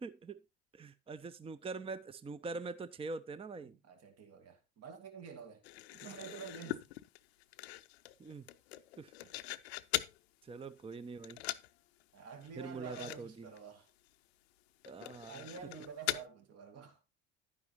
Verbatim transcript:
अच्छा स्नूकर में स्नूकर में तो छह होते हैं ना भाई। अच्छा ठीक हो गया, बड़ा गेम खेलोगे। चलो कोई नहीं भाई, फिर मुलाकात होगी।